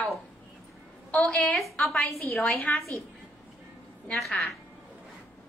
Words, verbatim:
โอ เอส เอาไปสี่ร้อยห้าสิบนะคะ